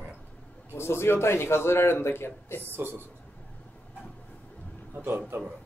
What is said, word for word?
卒業単位に数えられるのだけやって、そうそうそう。あとは多分